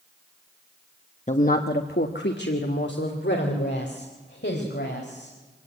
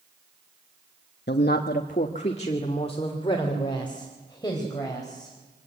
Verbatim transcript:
He'll not let a poor creature eat a morsel of bread on the grass, his grass.